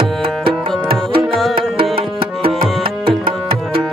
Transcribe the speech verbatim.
(no speech)